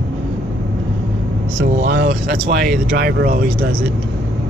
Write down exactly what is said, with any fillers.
So I'll, that's why the driver always does it.